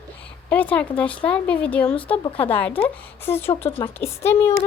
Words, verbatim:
Evet arkadaşlar, bir videomuz da bu kadardı. Sizi çok tutmak istemiyorum.